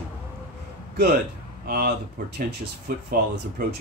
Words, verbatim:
Good. Ah, the portentous footfall is approaching.